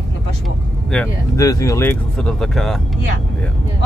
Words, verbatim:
Bushwalk. Yeah, yeah. Those in your legs instead of the car. Yeah. Yeah. yeah.